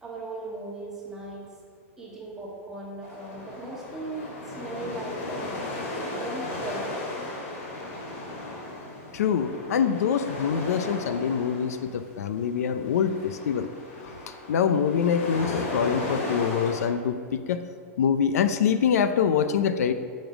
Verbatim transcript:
our own movies nights, eating popcorn, um, but mostly smelling like um, True, and those Doordarshan Sunday movies with the family we are old festival. Now movie night means scrolling for two hours and to pick a movie and sleeping after watching the trailer